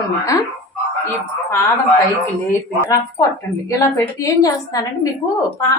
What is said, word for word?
ఈ పాదం పైకి లేపి రఫ్ కొట్టండి. ఇలా పెట్టి ఏం చేస్తున్నానంటే మీకు